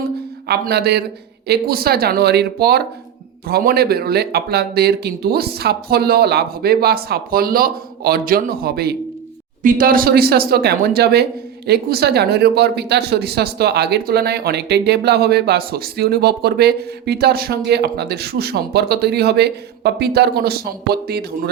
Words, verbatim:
আপনাদের একুশে জানুয়ারির পর ভ্রমণে বেরোলে আপনাদের কিন্তু সাফল্য লাভ হবে বা সাফল্য অর্জন হবে। পিতার শরীর স্বাস্থ্য কেমন যাবে? একুশে জানুয়ারির পর পিতার শরীর স্বাস্থ্য আগের তুলনায় অনেকটাই ডেভেলপ হবে বা স্বস্তি অনুভব করবে। পিতার সঙ্গে আপনাদের সুসম্পর্ক তৈরি হবে বা পিতার কোনো সম্পত্তি ধনু